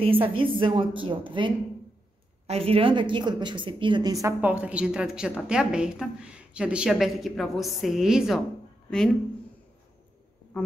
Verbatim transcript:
tem essa visão aqui, ó, tá vendo? Aí, virando aqui, depois que você pisa, tem essa porta aqui de entrada que já tá até aberta. Já deixei aberta aqui pra vocês, ó, tá vendo?